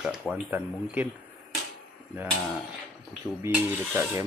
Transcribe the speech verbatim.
kat Kuantan. Mungkin dah aku cubi dekat kamera